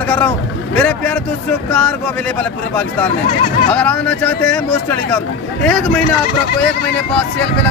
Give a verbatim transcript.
कर रहा हूँ मेरे प्यारे दोस्तों, कार्गो अवेलेबल है पूरे पाकिस्तान में। अगर आना चाहते हैं मोस्ट वेलकम। एक महीना आप रखो, एक महीने बाद सेल पे